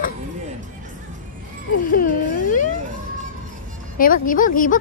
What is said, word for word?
Nih bagi bagi bagi.